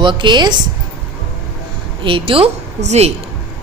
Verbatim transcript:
lowercase a to z.